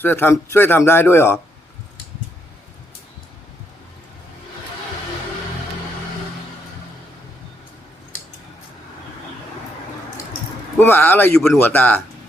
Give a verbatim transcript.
ช่วยทำช่วยทำได้ด้วยเหรอผู้หมาอะไรอยู่บนหัวตา